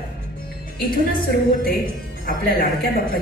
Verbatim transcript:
इथूनच सुरू होते आपल्या लाडक्या बाप्पा